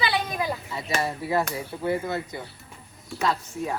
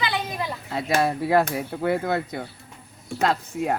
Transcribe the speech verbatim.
আচ্ছা ঠিক আছে তো কই যেতে পারছো তাপসিয়া